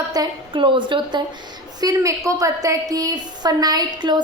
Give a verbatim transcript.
होता है, क्लोज्ड होता है। फिर मेरे को पता है कि फनाइट क्लोज